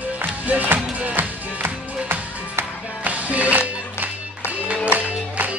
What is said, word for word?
Let's do that.